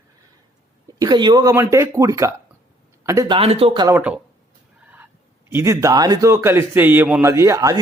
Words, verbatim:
ఇక యోగం అంటే కూడిక, అంటే దానితో కలవటం. ఇది దానితో కలిస్తే ఏమున్నది, అది